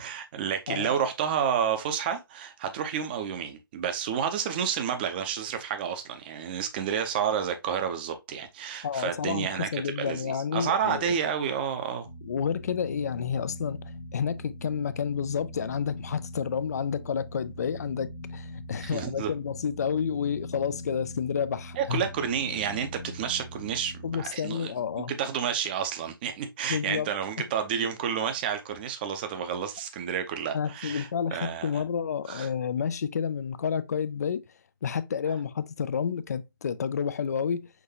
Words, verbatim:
لكن لو اه. رحتها فسحه هتروح يوم او يومين بس، وهتصرف نص المبلغ ده، مش هتصرف حاجه اصلا يعني. اسكندريه اسعارها زي القاهره بالظبط يعني. اه اسعارها فالدنيا هناك مرخصة هتبقى جدا لذيذ، يعني اسعارها و... عاديه قوي. اه اه. وغير كده ايه يعني، هي اصلا هناك كم مكان بالظبط يعني، عندك محطة الرمل، عندك قلعة قايتباي، عندك اماكن بسيطة قوي وخلاص كده اسكندرية هي بحر. كلها كورنيش يعني، انت بتتمشى كورنيش. وبستاني اه ممكن اه. تاخده ماشي اصلا يعني. يعني انت لو بالظبط. ممكن تقضي اليوم كله ماشي على الكورنيش، خلاص هتبقى خلصت اسكندريه كلها. انا بالفعل ف... خدت مرة آه، ماشي كده من قلعة قايتباي لحد تقريبا محطة الرمل، كانت تجربة حلوة قوي.